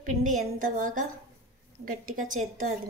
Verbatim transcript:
పిండి ఎంత బాగా గట్టిగా చేత్తో అది